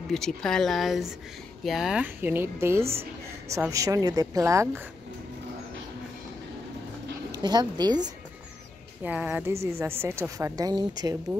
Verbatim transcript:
beauty parlors. Yeah, you need these. So I've shown you the plug. We have these. Yeah, this is a set of a dining table.